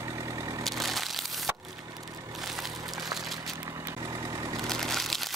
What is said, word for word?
(no speech)